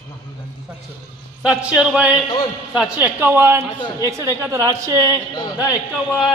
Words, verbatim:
सातशे रुपये, सातशे एक्कावन्न, एकसष्ट एकाहत्तर आठशे, दहा एक्कावन्न.